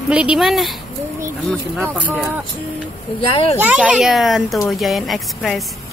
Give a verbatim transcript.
Beli di mana? Beli di kan makin lapang dia. Giant. Giant tuh, Giant Express.